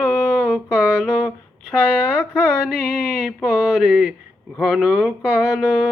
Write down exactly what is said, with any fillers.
কালো ছায়াখানি পরে ঘন কালো।